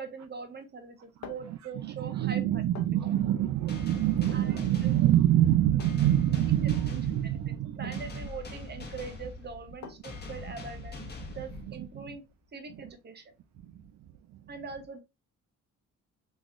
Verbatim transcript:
certain government services both to show high participation and teach education benefits. Primary voting encourages governments to spread awareness, thus improving civic education. And also